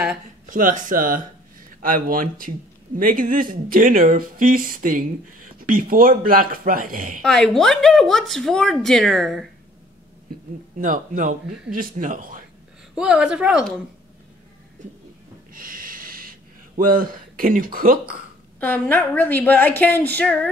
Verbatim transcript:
Plus, uh, I want to make this dinner feasting before Black Friday. I wonder what's for dinner. No, no, just no. Well, what's the problem? Well, can you cook? Um, not really, but I can, sure.